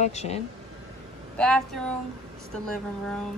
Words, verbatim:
Bathroom, it's the living room.